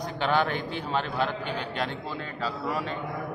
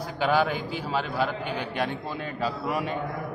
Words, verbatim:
से करा रही थी हमारे भारत के वैज्ञानिकों ने, डॉक्टरों ने।